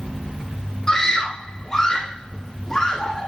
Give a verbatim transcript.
(no speech)